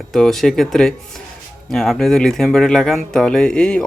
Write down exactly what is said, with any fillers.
তো সেক্ষেত্রে আপনি যদি লিথিয়াম ব্যাটারি লাগান তাহলে এই